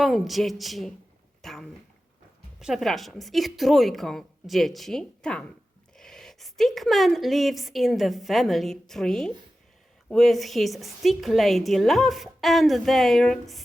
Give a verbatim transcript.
Są dzieci tam. Przepraszam, z ich trójką dzieci tam. Stickman lives in the family tree with his stick lady love and their